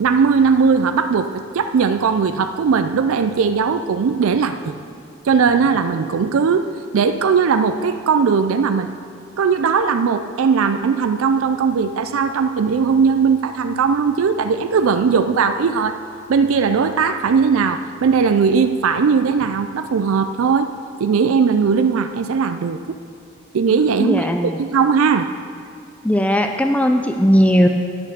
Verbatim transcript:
năm mươi năm mươi họ bắt buộc phải chấp nhận con người thật của mình, lúc đó em che giấu cũng để làm gì. Cho nên là mình cũng cứ để coi như là một cái con đường để mà mình coi như đó là một em làm anh thành công trong công việc. Tại sao trong tình yêu hôn nhân mình phải thành công luôn chứ? Tại vì em cứ vận dụng vào ý hệt, bên kia là đối tác phải như thế nào, bên đây là người yêu phải như thế nào, nó phù hợp thôi. Chị nghĩ em là người linh hoạt, em sẽ làm được. Chị nghĩ vậy dạ. Không ha? Dạ, cảm ơn chị nhiều.